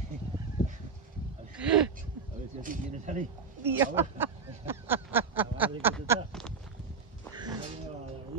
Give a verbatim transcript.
A ver si así tiene salir. Dios.